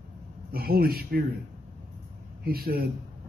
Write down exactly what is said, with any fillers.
the Holy Spirit. He said,